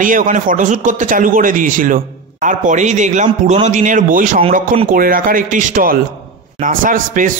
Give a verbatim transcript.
দাঁড়িয়ে ওখানে ফটোশ্যুট করতে চালু করে দিয়েছিল। তারপরেই দেখলাম পুরনো দিনের বই সংরক্ষণ করে রাখার একটি স্টল। নাসার স্পেস